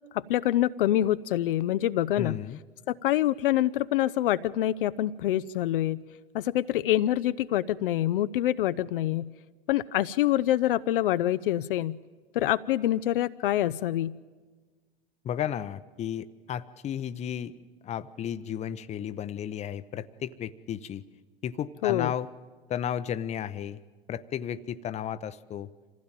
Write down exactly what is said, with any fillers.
आपल्याकडनं कमी होत चालली आहे. म्हणजे बघा ना, हं. सकाळी उठल्यानंतर पण असं वाटत नाही, की आपण फ्रेश झालोय. असं काहीतरी एनर्जेटिक वाटत नाही, मोटिव्हेट वाटत नाहीये. पण अशी ऊर्जा जर आपल्याला वाढवायची असेल, तर आपली दिनचर्या काय असावी? बघा ना, की आजची ही जी आपली जीवनशैली बनलेली आहे प्रत्येक व्यक्तीची, ही खूप हो. तणाव तणावजन्य आहे. प्रत्येक व्यक्ती तणावात असतो.